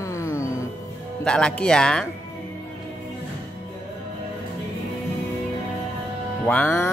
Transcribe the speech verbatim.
Hmm, minta lagi ya. Wow.